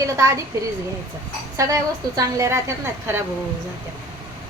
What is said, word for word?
केलं तर आधी फ्रीज घ्यायचं. सगळ्या वस्तू चांगल्या राहतात ना, खराब होऊन जातात.